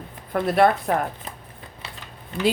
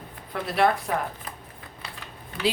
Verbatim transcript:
from the dark side.